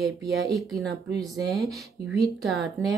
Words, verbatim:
Et puis, il y a écrit dans plus un, huit, quarante-neuf.